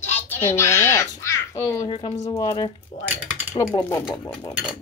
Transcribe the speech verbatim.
Okay, well, watch. Oh, here comes the water. Water. Blah, blah, blah, blah, blah, blah, blah.